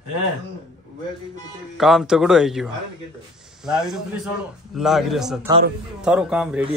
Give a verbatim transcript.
काम तगड़ो है गयो लाग रही थारो थारो काम रेडी।